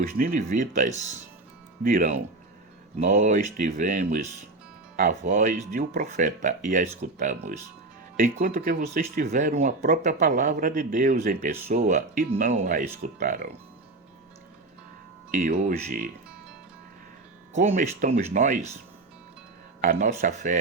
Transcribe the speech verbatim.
Os ninivitas dirão: nós tivemos a voz de um profeta e a escutamos, enquanto que vocês tiveram a própria palavra de Deus em pessoa e não a escutaram. E hoje, como estamos nós? A nossa fé